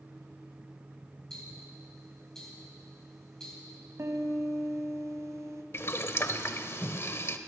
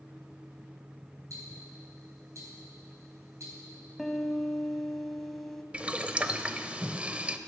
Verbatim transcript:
(no speech)